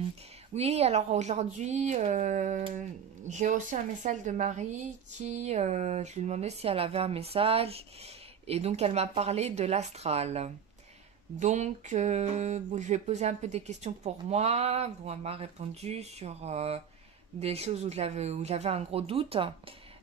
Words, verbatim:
Oui, alors aujourd'hui, euh, j'ai reçu un message de Marie qui, euh, je lui demandais si elle avait un message. Et donc, elle m'a parlé de l'astral. Donc, euh, bon, je vais poser un peu des questions pour moi. Bon, elle m'a répondu sur euh, des choses où j'avais où j'avais un gros doute.